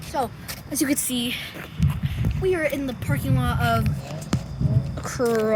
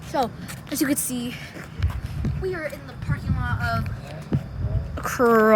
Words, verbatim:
So, as you can see, we are in the parking lot of